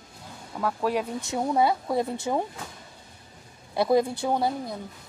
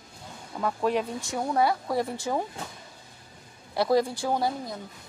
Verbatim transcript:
É uma cuia vinte e um, né? Cuia vinte e um? É cuia vinte e um, né, menino?